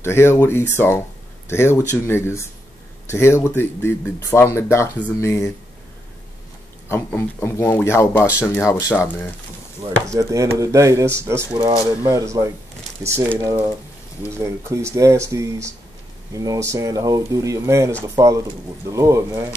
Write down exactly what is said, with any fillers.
To hell with Esau. To hell with you niggas. To hell with the, the, the following the doctrines of men. I'm I'm, I'm going with Yahweh Ba'Shem, Yahweh Shah, man. Right, because at the end of the day, that's that's what all that matters. Like it said, uh, it was like Ecclesiastes. You know what I'm saying? The whole duty of man is to follow the, the Lord, man.